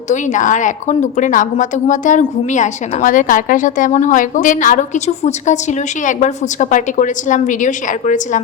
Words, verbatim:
তুই না, আর এখন দুপুরে না ঘুমাতে ঘুমাতে আর ঘুমই আসে না। আমাদের কার কার সাথে এমন হয় গো। দেন আরো কিছু ফুচকা ছিল, সেই একবার ফুচকা পার্টি করেছিলাম, ভিডিও শেয়ার করেছিলাম।